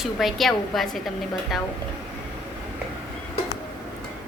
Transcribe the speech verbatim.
ભાઈ ક્યાં ઊભા છે તમને બતાવો.